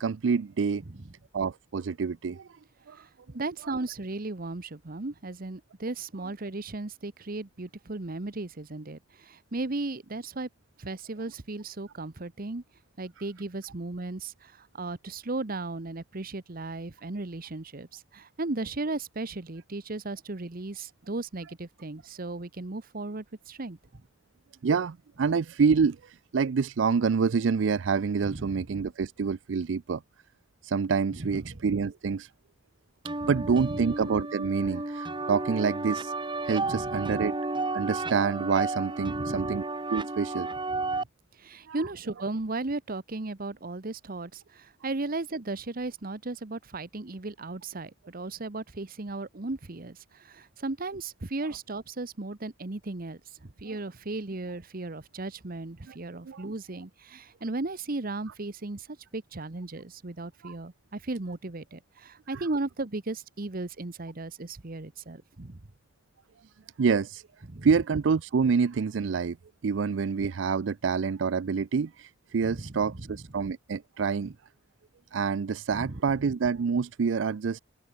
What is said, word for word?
complete day of positivity. That sounds really warm, Shubham. As in, these small traditions, they create beautiful memories, isn't it? Maybe that's why festivals feel so comforting. Like they give us moments uh, to slow down and appreciate life and relationships. And Dashera especially teaches us to release those negative things so we can move forward with strength. Yeah, and I feel like this long conversation we are having is also making the festival feel deeper. Sometimes we experience things but don't think about their meaning. Talking like this helps us under it understand why something something feels special. You know, Shubham, while we are talking about all these thoughts, I realize that Dashera is not just about fighting evil outside, but also about facing our own fears. Sometimes fear stops us more than anything else: fear of failure, fear of judgment, fear of losing. And when I see Ram facing such big challenges without fear, I feel motivated. I think one of the biggest evils inside us is fear itself. Yes, fear controls so many things in life. Even when we have the talent or ability, fear stops us from eh, trying. And the sad part is that most fear are just